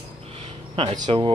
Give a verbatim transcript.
Alright, so